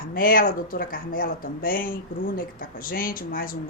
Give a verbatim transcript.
Carmela, a doutora Carmela também, Gruna que está com a gente, mais um